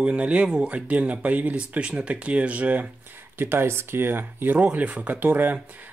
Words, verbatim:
и на левую отдельно появились точно такие же китайские иероглифы, которые